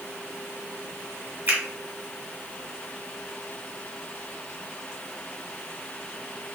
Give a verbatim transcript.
(no speech)